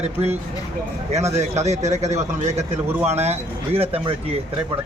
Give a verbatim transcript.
எனது கதை திரைக்கதை வசனம் இயக்கத்தில் உருவான வீரத்தமிழச்சி திரைப்பட